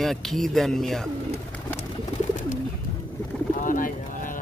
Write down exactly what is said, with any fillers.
Akidan Mia.